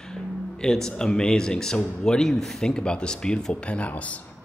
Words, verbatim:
It's amazing. So what do you think about this beautiful penthouse?